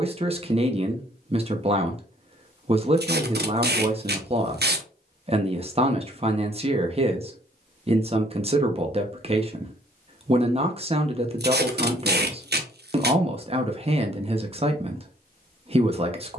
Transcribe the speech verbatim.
Boisterous Canadian, Mister Blount, was lifting his loud voice in applause, and the astonished financier his, in some considerable deprecation, when a knock sounded at the double front doors. Almost out of hand in his excitement. He was like a squirrel.